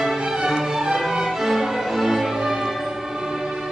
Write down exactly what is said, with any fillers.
(no speech)